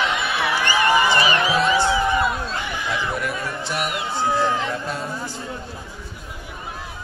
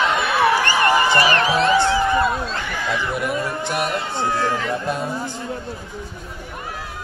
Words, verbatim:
Satu, satu goreng luncur, satu goreng berapa?